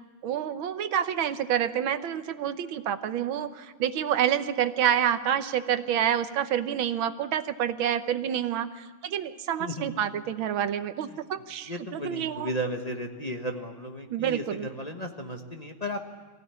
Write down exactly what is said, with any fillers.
वो वो भी काफ़ी टाइम से कर रहे थे, मैं तो उनसे बोलती थी पापा से, वो देखिए वो एल एल से करके आया, आकाश से करके आया, उसका फिर भी नहीं हुआ, कोटा से पढ़ के आया, फिर भी नहीं हुआ। लेकिन समझ नहीं पाते थे घरवाले मेरे को। ये तो लेकिन बड़ी ये है दुविधा वैसे रहती है हर मामलों में कि ऐसे बिल्कुल। घरवाले ना समझते नहीं है। पर आप